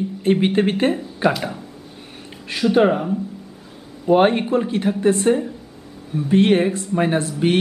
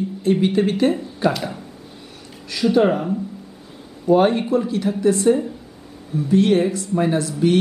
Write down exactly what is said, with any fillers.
এই বিতে বিতে কাটা। সুতরাং y ইকুয়াল কি থাকতেছে bx মাইনাস b